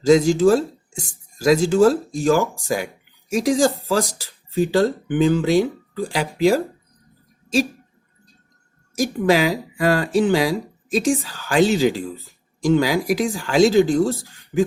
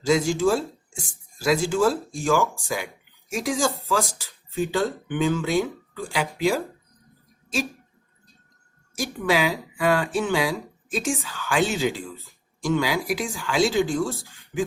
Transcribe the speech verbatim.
residual residual yolk sac. It is the first fetal membrane to appear. It it man uh, in man it is highly reduced. In man it is highly reduced because